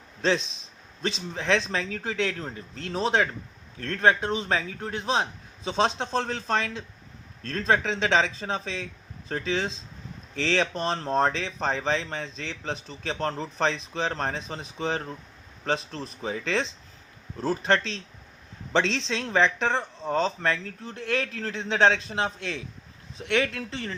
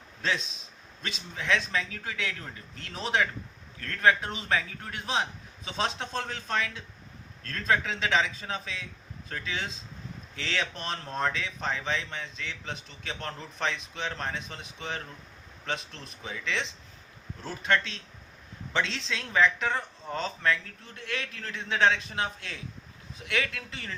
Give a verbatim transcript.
this, which has magnitude eight units. We know that unit vector whose magnitude is one. So first of all, we'll find unit vector in the direction of A. So it is A upon mod A, five i minus j plus two k upon root five square minus one square root plus two square. It is root thirty. But he is saying vector of magnitude eight unit is in the direction of A. So eight into unit